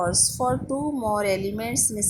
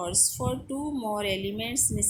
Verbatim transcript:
For two more elements